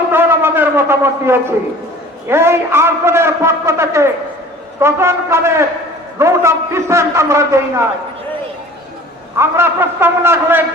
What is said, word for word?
আমাদের মতামত দিয়েছি। এই আন্দোলনের পক্ষ থেকে তখনকালের নোট অফ ডিসেন্ট আমরা দেই নাই, আমরা প্রস্তাবনা করে